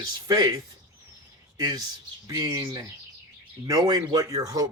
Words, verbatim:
Faith is being knowing what your hope